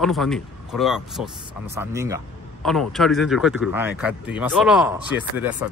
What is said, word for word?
あのさんにん。これはそうっす。あのさんにんがあのチャーリーズエンジェル帰ってくる。はい、帰ってきます。あら シーエス テレ朝